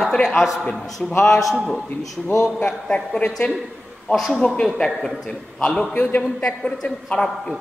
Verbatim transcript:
ক্ষেত্রে আসবে না। শুভাশুভ, তিনি শুভ ত্যাগ করেছেন, অশুভকেও ত্যাগ করেছেন, ভালোকেও যেমন ত্যাগ করেছেন, খারাপকেও